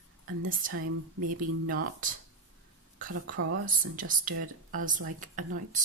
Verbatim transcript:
and this time maybe not cut across and just do it as like an out